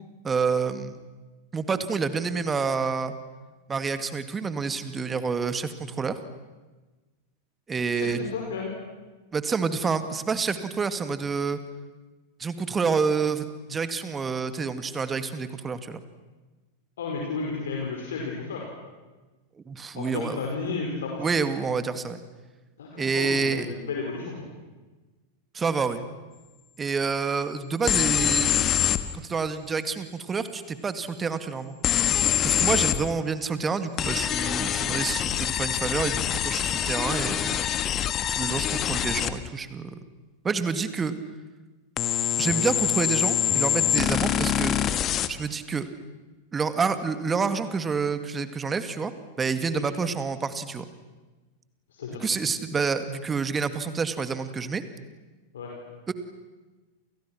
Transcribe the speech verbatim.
Euh, mon patron, il a bien aimé ma, ma réaction et tout. Il m'a demandé si je voulais devenir euh, chef contrôleur. Et bah, tu sais, en mode, enfin, c'est pas chef contrôleur, c'est en mode, euh, disons, contrôleur euh, direction, euh, tu sais, en mode, je suis dans la direction des contrôleurs, tu vois là. Ah, mais tu veux devenir le chef des compteurs. Pff, oui, on va, oui, on va dire ça, ouais. Et C'est une belle évolution. ça va, ouais. Et euh, de base, les- quand tu es dans la direction de contrôleur, tu t'es pas sur le terrain, tu vois, normalement. Parce que moi, j'aime vraiment bien être sur le terrain, du coup, bah, je suis je me demandais si je peux pas une faveur, et du coup, moi, je suis sur le terrain, et tous les jours, je contrôle des gens et tout. Je me... En fait, je me dis que j'aime bien contrôler des gens et leur mettre des amendes parce que je me dis que leur, ar- leur argent que je, que j'ai- que j'enlève, tu vois, bah, ils viennent de ma poche en partie, tu vois. Du coup, C'est-à-dire? c'est, c'est- bah, vu que je gagne un pourcentage sur les amendes que je mets, Ouais. eux,